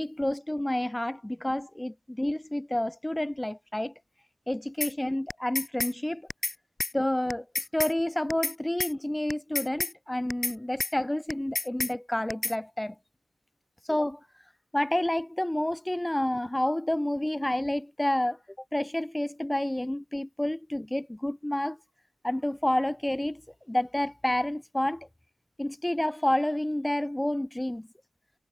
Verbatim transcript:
close to my heart because it deals with uh, student life, right? Education and friendship. The story is about three engineering students and the struggles in the, in the college lifetime. So, what I like the most in uh, how the movie highlight the pressure faced by young people to get good marks and to follow careers that their parents want instead of following their own dreams.